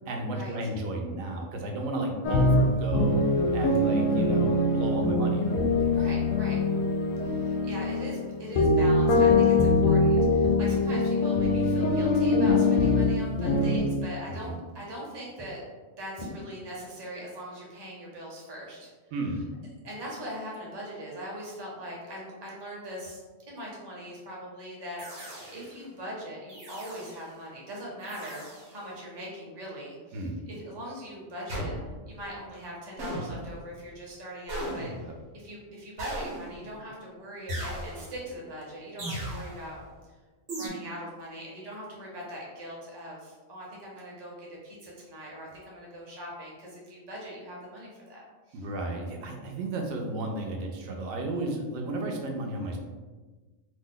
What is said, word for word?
and what do I Right. enjoy now? 'Cause I don't wanna, like, go for go and, like, you know, blow all my money, you know? Right, right. Yeah, it is it is balanced, and I think it's important. Like, sometimes people maybe feel guilty about spending money on fun things, but I don't I don't think that that's really necessary as long as you're paying your bills first. Hmm. And that's what having a budget is. I always felt like I l I learned this in my twenties probably that if you budget, you always have money. It doesn't matter how much you're making really. Mm. If as long as you budget, you might only have ten dollars left over if you're just starting out, but if you if you budget your money, you don't have to worry and and stick to the budget. You don't have to worry about running out of money, and you don't have to worry about that guilt of, "Oh, I think I'm gonna go get a pizza tonight," or, "I think I'm gonna go shopping," 'cause if you budget, you have the money for that. Right, yeah, I I think that's the one thing I did struggle. I always like, whenever I spent money on my